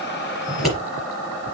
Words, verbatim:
(no speech)